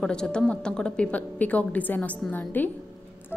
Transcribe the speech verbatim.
కూడా చూద్దాం. మొత్తం కూడా పీకాక్ డిజైన్ వస్తుందండి.